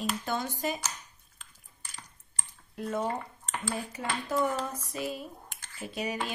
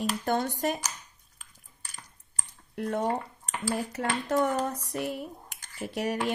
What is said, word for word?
Entonces lo mezclan todo así, que quede bien